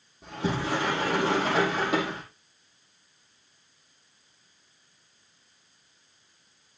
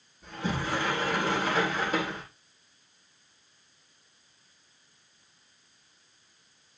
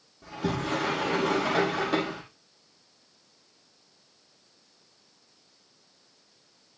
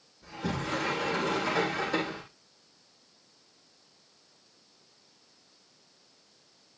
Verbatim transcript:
(no speech)